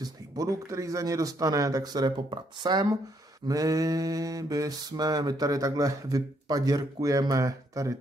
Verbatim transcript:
čistých bodů, který za ně dostane, tak se jde poprat sem. My bychom, my tady takhle vypaděrkujeme tady